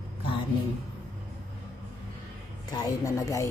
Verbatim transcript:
kanin. Kain na na guys.